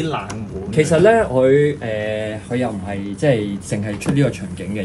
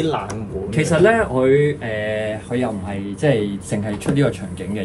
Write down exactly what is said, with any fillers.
冷門。其實咧，佢誒佢又唔係即係淨係出呢個場景嘅。